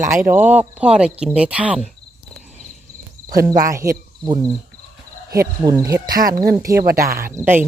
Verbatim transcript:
หลายดอกพ่อได้กินได้ท่านเพิ่นว่าเฮ็ดบุญเฮ็ดบุญเฮ็ดท่านเงินเทวดาได้